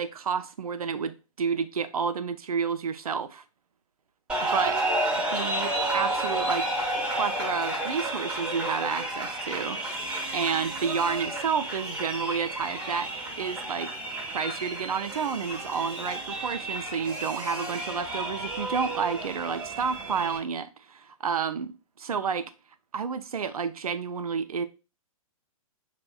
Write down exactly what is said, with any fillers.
it costs more than it would do to get all the materials yourself. But the absolute, like, plethora of resources you have access to, and the yarn itself is generally a type that is, like, pricier to get on its own, and it's all in the right proportion, so you don't have a bunch of leftovers if you don't like it, or, like, stockpiling it. Um, so, like, I would say it, like, genuinely it